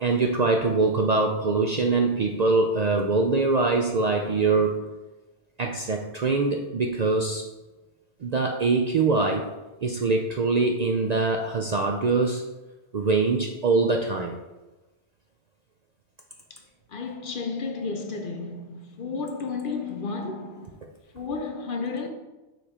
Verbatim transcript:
and you try to walk about pollution, and people uh, roll their eyes like you're exaggerating because the A Q I is literally in the hazardous range all the time. I checked it yesterday. four twenty-one, four hundred